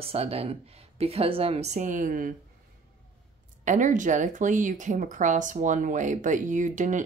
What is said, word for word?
sudden, because I'm seeing energetically you came across one way, but you didn't